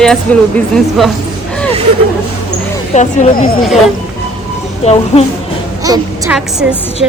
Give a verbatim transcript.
Yasmin o business ba? Yasmin o business ba? Yeah. And taxes.